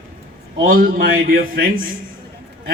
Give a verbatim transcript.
all my dear friends